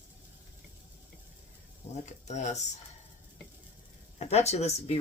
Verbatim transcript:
Look at this. I bet you this would be